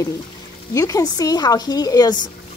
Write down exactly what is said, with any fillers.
You can see how he is